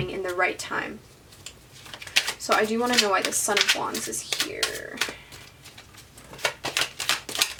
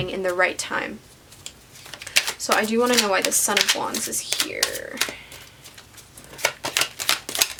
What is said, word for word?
in the right time. So I do want to know why the Son of Wands is here.